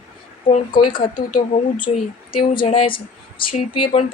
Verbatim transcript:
પણ કોઈક હતું તો હોવું જ જોઈએ તેવું જણાય છે. શિલ્પીએ પણ